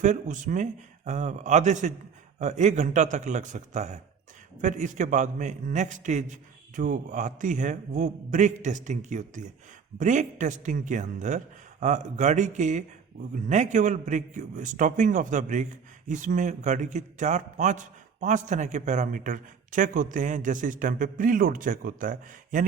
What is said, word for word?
फिर उसमें आधे से एक घंटा तक लग सकता है। फिर इसके बाद में नेक्स्ट स्टेज जो आती है वो ब्रेक टेस्टिंग की होती है। ब्रेक टेस्टिंग के अंदर गाड़ी के न केवल break stopping of the break, इसमें गाड़ी के चार पाँच पाँच तरह के पैरामीटर चेक होते हैं। जैसे इस टाइम पे प्री लोड चेक होता है, यानी